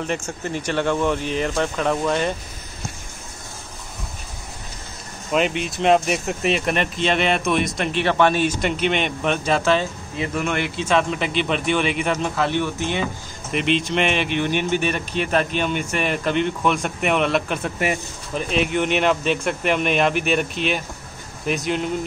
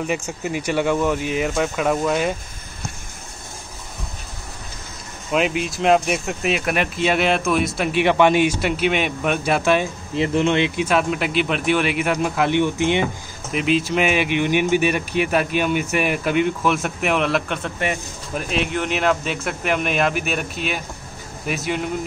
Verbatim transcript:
देख सकते नीचे लगा हुआ और ये एयर पाइप खड़ा हुआ है। वहीं बीच में आप देख सकते हैं ये कनेक्ट किया गया है, तो इस टंकी का पानी इस टंकी में भर जाता है। ये दोनों एक ही साथ में टंकी भरती है और एक ही साथ में खाली होती हैं। तो ये बीच में एक यूनियन भी दे रखी है ताकि हम इसे कभी भी खोल सकते हैं और अलग कर सकते हैं। और एक यूनियन आप देख सकते हैं हमने यहाँ भी दे रखी है। तो इस यूनियन